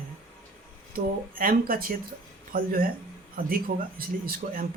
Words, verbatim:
तो m का क्षेत्रफल जो है अधिक होगा, इसलिए इसको m